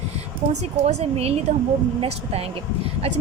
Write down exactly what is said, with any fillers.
कौन सी कॉज है मेनली, तो हम वो नेक्स्ट बताएंगे। अच्छा